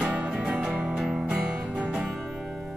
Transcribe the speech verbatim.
(no speech)